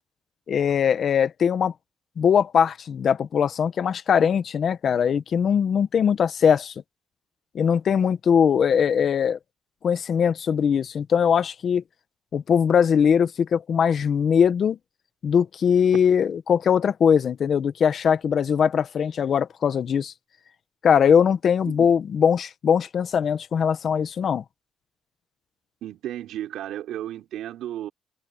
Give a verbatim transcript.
eh eh, tem uma boa parte da população que é mais carente, né, cara, e que não não tem muito acesso, e não tem muito, eh eh eh, conhecimento sobre isso. Então eu acho que o povo brasileiro fica com mais medo do que qualquer outra coisa, entendeu? Do que achar que o Brasil vai para frente agora por causa disso. Cara, eu não tenho bo bons bons pensamentos com relação a isso não. Entendi, cara, eu eu entendo